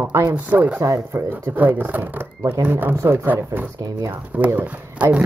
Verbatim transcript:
I am so excited for to play this game. Like, I mean, I'm so excited for this game, yeah, really. I